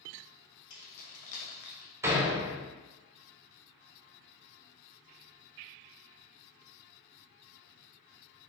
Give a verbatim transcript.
(no speech)